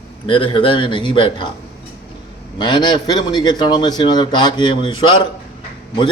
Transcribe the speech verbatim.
मेरे हृदय में नहीं बैठा। मैंने फिर मुनि के चरणों में सिर लगाकर कहा कि हे मुनीश्वर,